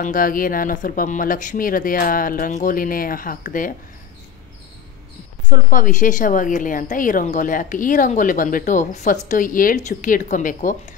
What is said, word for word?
ಹಂಗಾಗಿ ನಾನು ಸ್ವಲ್ಪ ಲಕ್ಷ್ಮೀ ಹೃದಯ ರಂಗೋಲಿನೇ ಹಾಕಿದೆ, ಸ್ವಲ್ಪ ವಿಶೇಷವಾಗಿರಲಿ ಅಂತ ಈ ರಂಗೋಲಿ ಹಾಕಿ. ಈ ರಂಗೋಲಿ ಬಂದುಬಿಟ್ಟು ಫಸ್ಟು ಏಳು ಚುಕ್ಕಿ ಇಟ್ಕೊಬೇಕು.